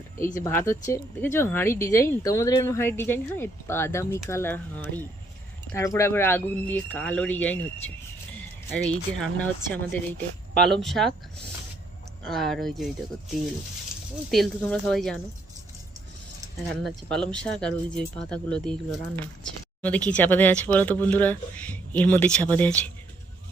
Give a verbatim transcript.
এই যে ভাত হচ্ছে, দেখেছো হাঁড়ি ডিজাইন, তোমাদের এরকম হাঁড়ির ডিজাইন হয়? বাদামি কালার হাঁড়ি, তারপরে আবার আগুন দিয়ে কালো ডিজাইন হচ্ছে। আর এই যে রান্না হচ্ছে আমাদের এইটা পালং শাক, আর ওই যে ওই দেখো তেল, তেল তো তোমরা সবাই জানো। রান্না হচ্ছে পালং শাক, আর ওই যে ওই পাতাগুলো দিয়ে এগুলো রান্না হচ্ছে। এর মধ্যে কি চাপা দেওয়া আছে বলো তো বন্ধুরা? এর মধ্যে চাপা দেওয়া আছে